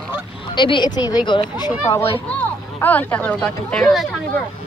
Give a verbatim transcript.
Maybe it's illegal to fish here, probably. I like that little duck right there. Look at that tiny bird.